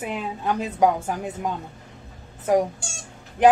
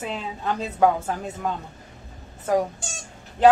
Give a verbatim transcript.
saying I'm his boss. I'm his mama. So